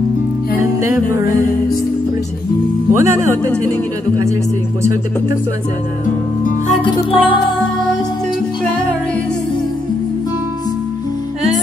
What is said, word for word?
and never rest. 원하는 어떤 재능이라도 가질 수 있고 절대 부탁도 하지 않아요. I could fly to Paris.